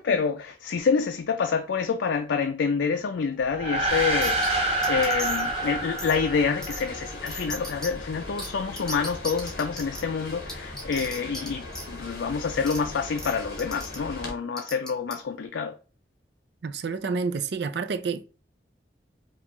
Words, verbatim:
pero sí se necesita pasar por eso para, para entender esa humildad y ese eh, la idea de que se necesita al final, o sea, al final todos somos humanos, todos estamos en este mundo eh, y, y pues vamos a hacerlo más fácil para los demás, ¿no? No, no hacerlo más complicado. Absolutamente, sí. Aparte que